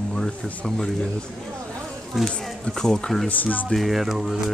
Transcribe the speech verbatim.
Work or somebody is. He's Nicole Curtis's dad over there.